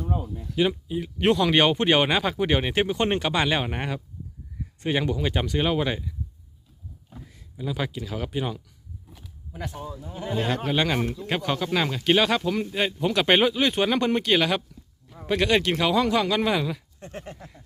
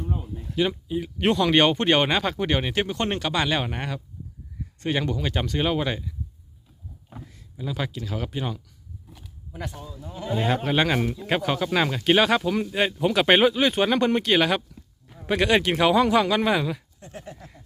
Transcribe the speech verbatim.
อยู่อยู่ห้องเดียวผู้เดียวนะพักผู้เดียวเนี่ยที่มีคนนึงกลับบ้านแล้วนะครับซื้อยังบุกผมก็จำซื้อแล้วว่าได้มันต้องพักกินเขากับพี่น้องนี่ครับกันแล้วกันกับเขากับน้ำกันกินแล้วครับผมผมกลับไปลุยสวนน้ำเพิ่นเมื่อกี้แล้วครับเพิ่นก็เอิ้นกินเขาห้องห้องกันว่า